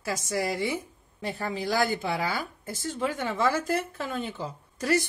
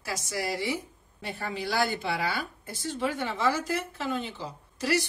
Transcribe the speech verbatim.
κασέρι με χαμηλά λιπαρά. Εσείς μπορείτε να βάλετε κανονικό. τρεις